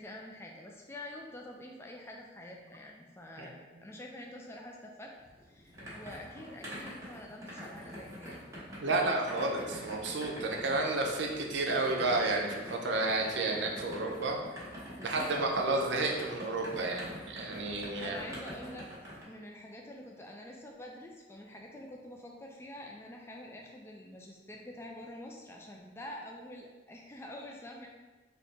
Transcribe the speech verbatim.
اهم حاجه، بس في عيوب ده طبيعي في اي حاجه في حياتنا يعني. فانا شايفه ان انت الصراحه استفدت، واكيد اكيد انت ما ندمتش على حاجه زي كده. لا لا خالص، مبسوط. انا كمان لفيت كتير قوي بقى يعني في الفتره اللي انا قاعد فيها هناك في اوروبا، لحد ما خلاص زهقت من اوروبا يعني يعني انا عايزه اقول لك من الحاجات اللي كنت انا لسه بدرس، فمن الحاجات اللي كنت بفكر فيها ان انا احاول اخد الماجستير بتاعي بره مصر، عشان ده اول اول سنه